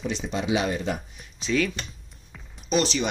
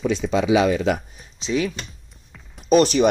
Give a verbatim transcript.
por este par, la verdad, ¿sí? O si va